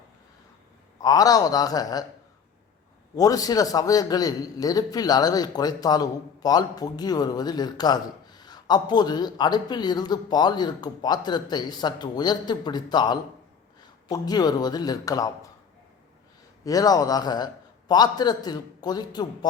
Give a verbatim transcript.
ஆறாவதாக, ஒரு சில சமயங்களில் நெருப்பில் அளவை குறைத்தாலும் பால் பொங்கி வருவது நிற்காது. அப்போது அடுப்பில் இருந்து பால் இருக்கும் பாத்திரத்தை சற்று உயர்த்தி பிடித்தால் பொங்கி வருவதில் நிற்கலாம். ஏழாவதாக, பாத்திரத்தில் கொதிக்கும் பால்